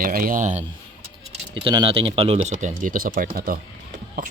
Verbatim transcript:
Ayan. Dito na natin yung palulusutin. Dito sa part na to.